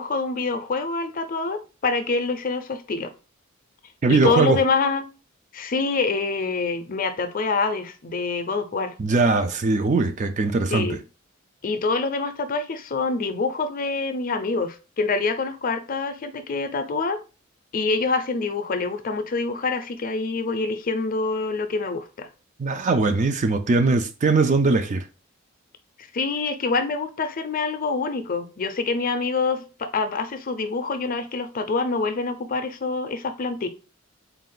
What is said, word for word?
de un videojuego al tatuador para que él lo hiciera a su estilo. ¿Qué Y todos los videojuego? demás, sí, eh, me tatué a Hades de God of War. Ya, sí, uy, qué, qué Sí. interesante. Y todos los demás tatuajes son dibujos de mis amigos, que en realidad conozco a harta gente que tatúa y ellos hacen dibujos, les gusta mucho dibujar, así que ahí voy eligiendo lo que me gusta. Ah, buenísimo, tienes, tienes dónde elegir. Sí, es que igual me gusta hacerme algo único. Yo sé que mis amigos pa- ha- hacen sus dibujos y una vez que los tatúan no vuelven a ocupar eso, esas plantitas.